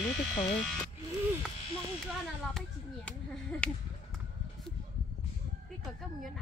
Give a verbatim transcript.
mấy cái cối mong cho là lọt phải chị nhện cái cối công như